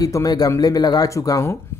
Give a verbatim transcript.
तो मैं गमले में लगा चुका हूँ।